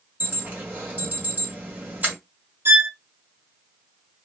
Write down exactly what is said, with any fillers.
(no speech)